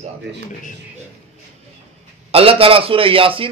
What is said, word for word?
अल्लाह ताला सूरह यासीन